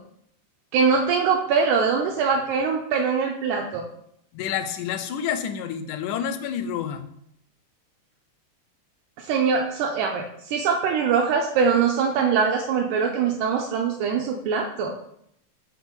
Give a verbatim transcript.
Que no tengo pelo, ¿de dónde se va a caer un pelo en el plato? De la axila suya, señorita, luego no es pelirroja. Señor, so, a ver, sí son pelirrojas, pero no son tan largas como el pelo que me está mostrando usted en su plato.